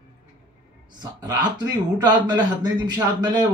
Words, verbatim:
ರಾತ್ರಿ ಊಟ ಆದ್ಮೇಲೆ ಹದಿನೈದು ನಿಮಿಷ ಆದ್ಮೇಲೆ